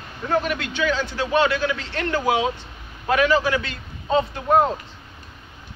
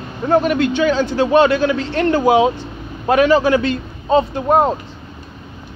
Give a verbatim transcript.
They're not going to be joined unto the world. They're going to be in the world, but they're not going to be of the world.